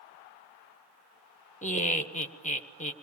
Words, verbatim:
(no speech)